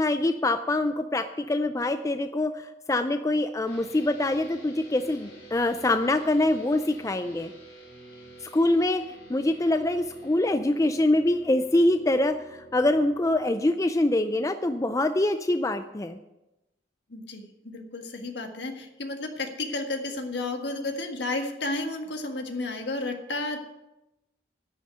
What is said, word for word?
आएगी पापा उनको प्रैक्टिकल में भाई तेरे को सामने कोई अ, मुसीबत आ जाए तो तुझे कैसे अ, सामना करना है वो सिखाएँगे। स्कूल में मुझे तो लग रहा है कि स्कूल एजुकेशन में भी ऐसी ही तरह अगर उनको एजुकेशन देंगे ना तो बहुत ही अच्छी बात है। जी, बिल्कुल सही बात है कि मतलब प्रैक्टिकल करके समझाओगे तो कहते हैं लाइफ टाइम उनको समझ में आएगा और रट्टा